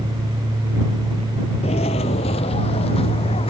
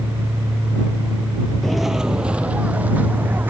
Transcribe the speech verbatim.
(no speech)